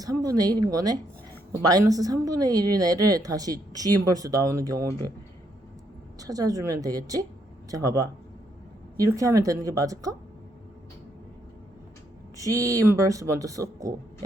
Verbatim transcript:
삼분의 일인 거네? 마이너스 삼분의 일인 애를 다시 G 인버스 나오는 경우를 찾아주면 되겠지? 자, 봐봐. 이렇게 하면 되는 게 맞을까? G 인버스 먼저 썼고